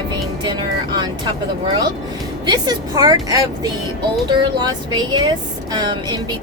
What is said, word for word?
having dinner on top of the world. This is part of the older Las Vegas, um, in between